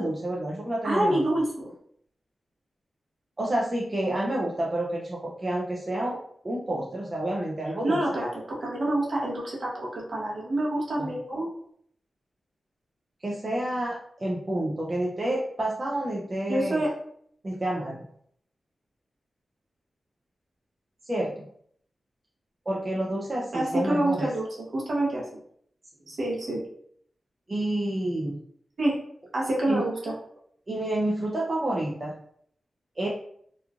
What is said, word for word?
dulce, ¿verdad? El chocolate no Ay, lleva ¿cómo azúcar. así? O sea, sí que a mí me gusta, pero que el choco que aunque sea un postre, o sea, obviamente algo No, no, dulce, espérate, porque a mí no me gusta el dulce tampoco, que empalague. Me gusta ajá, rico. que sea en punto, que ni esté pasado ni Yo soy esté ni esté amargo, ¿cierto? Porque los dulces así así son que me gusta el mejores. dulce, justamente así. Sí. Sí, sí. Y Sí, así que me y gusta. y miren, mi fruta favorita